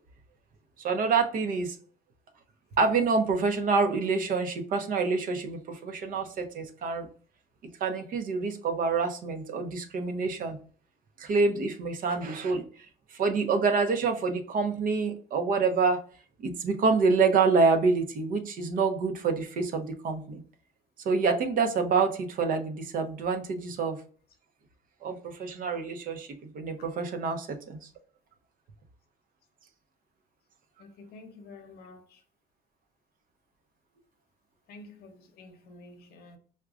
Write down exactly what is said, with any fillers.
So another thing is having unprofessional relationship, personal relationship in professional settings can it can increase the risk of harassment or discrimination claims if mishandled. So for the organization, for the company or whatever, it becomes a legal liability, which is not good for the face of the company. So yeah, I think that's about it for like the disadvantages of of professional relationship in a professional settings. Okay, thank you very much. Thank you for this information.